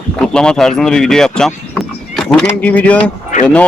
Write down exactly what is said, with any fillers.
kutlama tarzında bir video yapacağım. Bugünkü video e, ne